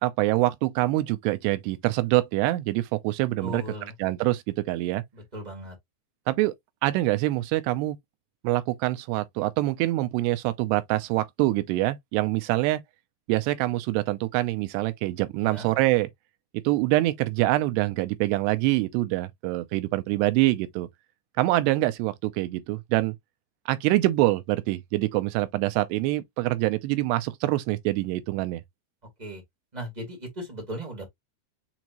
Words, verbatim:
apa ya, waktu kamu juga jadi tersedot ya, jadi fokusnya bener-bener ke Betul. kerjaan terus gitu kali ya. Betul banget. Tapi ada nggak sih maksudnya kamu melakukan suatu atau mungkin mempunyai suatu batas waktu gitu ya, yang misalnya biasanya kamu sudah tentukan nih, misalnya kayak jam enam Ya. sore, itu udah nih kerjaan udah nggak dipegang lagi, itu udah ke kehidupan pribadi gitu. Kamu ada nggak sih waktu kayak gitu? Dan akhirnya jebol berarti? Jadi kalau misalnya pada saat ini pekerjaan itu jadi masuk terus nih jadinya hitungannya? Oke. Nah, jadi itu sebetulnya udah